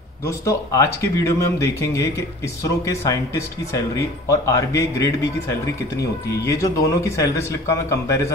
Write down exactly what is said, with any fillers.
दोस्तों आज के वीडियो में हम देखेंगे कि इसरो के साइंटिस्ट की सैलरी और आरबीआई ग्रेड बी की सैलरी कितनी होती है। ये जो दोनों की सैलरी स्लिप का मैं कंपैरिजन